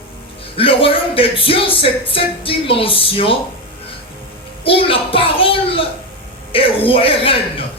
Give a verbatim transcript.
Le royaume de Dieu, c'est cette dimension où la parole est roi et reine.